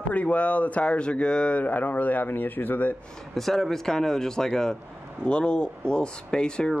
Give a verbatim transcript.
pretty well. The tires are good. I don't really have any issues with it. The setup is kind of just like a little little spacer